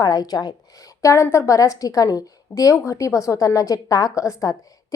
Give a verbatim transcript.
पाळायच्या आहेत. त्यानंतर बऱ्याच ठिकाणी देवघटी बसवताना जे टाक असतात